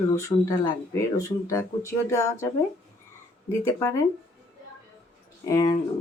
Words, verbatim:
রসুনটা লাগবে, রসুনটা কুচিও দেওয়া যাবে, দিতে পারেন।